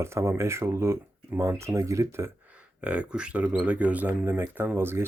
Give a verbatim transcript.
Tamam eş olduğu mantığına girip de e, kuşları böyle gözlemlemekten vazgeç.